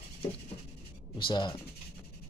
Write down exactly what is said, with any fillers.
What's up?